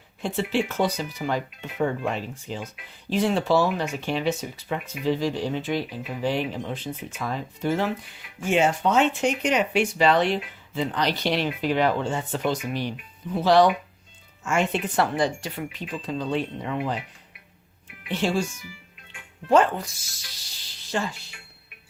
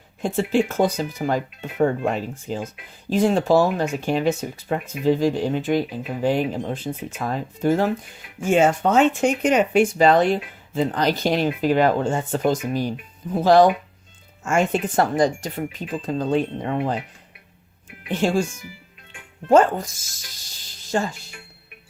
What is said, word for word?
It's a bit closer to my preferred writing skills. Using the poem as a canvas to express vivid imagery and conveying emotions through time through them. Yeah, if I take it at face value, then I can't even figure out what that's supposed to mean. Well, I think it's something that different people can relate in their own way. It was... What? Shush.